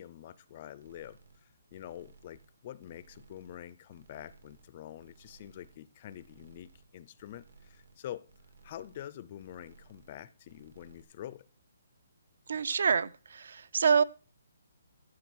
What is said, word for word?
much where I live. You know, like what makes a boomerang come back when thrown? It just seems like a kind of unique instrument. So, how does a boomerang come back to you when you throw it? Uh, Sure. So